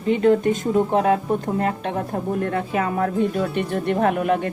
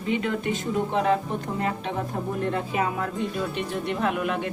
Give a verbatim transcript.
ভিডিওটি শুরু করার প্রথমে একটা কথা বলে রাখি, আমার ভিডিওটি যদি ভালো লাগে